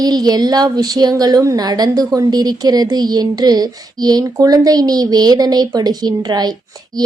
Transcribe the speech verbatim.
எல்லா விஷயங்களும் நடந்து கொண்டிருக்கிறது என்று என் குழந்தை நீ வேதனைப்படுகின்றாய்.